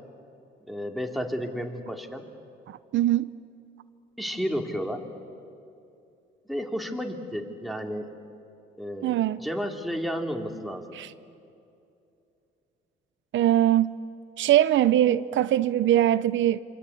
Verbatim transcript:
Behzatçı'daki Memduh Başkan. Hı hı. Bir şiir okuyorlar. Ve hoşuma gitti. Yani e, evet. Cemal Süreyya'nın olması lazım. Ee, şey mi, bir kafe gibi bir yerde bir